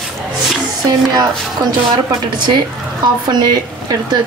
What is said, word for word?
சேமியா கொஞ்சம் வறுபட்டுடுச்சு, ஆஃப் பண்ணி எடுத்து